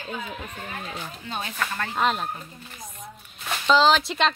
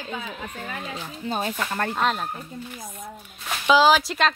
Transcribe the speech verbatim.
Ese, ese, ya. No, esa camarita. Ah, la camarita. Pues chicas,